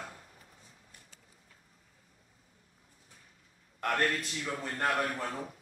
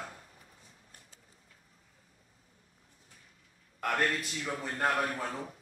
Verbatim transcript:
ab'ebitiibwa mwenna abali wano